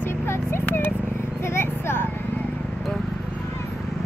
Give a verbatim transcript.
Super Puff Sisters. So let's start.